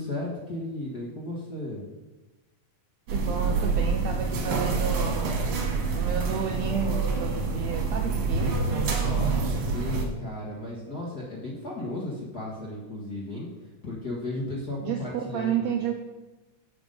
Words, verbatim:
certo, querida, e com você? Que bom, tudo bem, estava aqui fazendo o meu Duolingo de todo dia, sabe que? Sim, cara, mas nossa, é bem famoso esse pássaro, inclusive, hein? Porque eu vejo o pessoal Desculpa, eu não compartilhando. entendi.